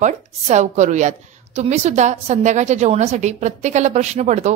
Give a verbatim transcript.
झटपट सर्व्ह करूयात. तुम्ही सुद्धा संध्याकाळच्या जेवणासाठी प्रत्येकाला प्रश्न पडतो